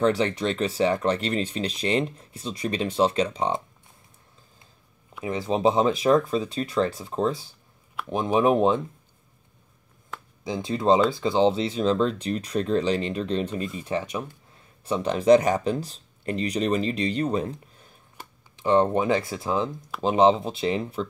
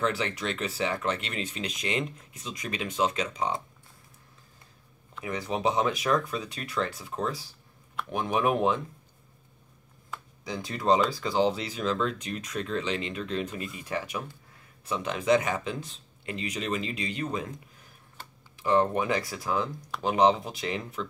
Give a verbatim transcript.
cards like Draco Sack, or like even he's Fiendish Chained, he still tribute himself, get a pop. Anyways, one Bahamut Shark for the two Trites, of course. One one oh one. Then two Dwellers, because all of these, remember, do trigger Atlantean Dragoons when you detach them. Sometimes that happens, and usually when you do, you win. Uh, one Exiton, one Lavable Chain for